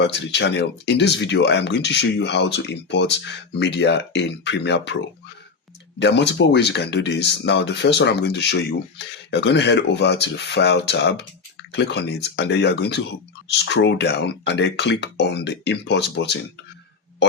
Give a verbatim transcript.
Back to the channel. In this video, I am going to show you how to import media in Premiere Pro. There are multiple ways you can do this. Now, the first one I'm going to show you, you're going to head over to the File tab, click on it, and then you are going to scroll down and then click on the Import button.